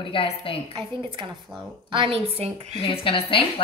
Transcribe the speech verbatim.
What do you guys think? I think it's gonna float. I mean sink. You think it's gonna sink?